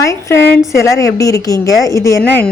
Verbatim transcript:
Hi friends, எல்லாரும் எப்படி இருக்கீங்க? இது என்ன